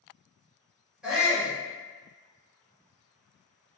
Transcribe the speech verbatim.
Hey!